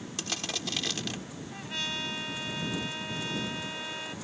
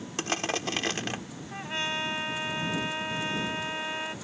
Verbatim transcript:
(no speech)